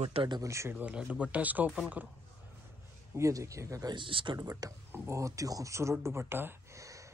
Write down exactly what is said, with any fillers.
दुपट्टा double shade वाला है। दुपट्टा इसका ओपन करो, ये देखिएगा गाइस इसका दुपट्टा बहुत ही खूबसूरत दुपट्टा है।